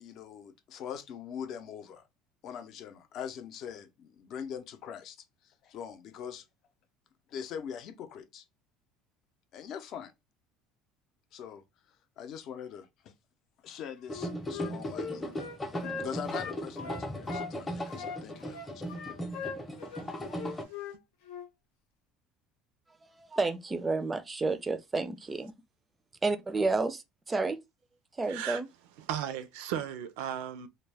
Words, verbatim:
you know, for us to woo them over, as in said, bring them to Christ. So, because they say we are hypocrites, and you're fine. So, I just wanted to share this small one because I've had a personal experience. So thank you very much. Thank you very much, Jojo. Thank you. Anybody else? Terry? Terry, go. Hi. So, um,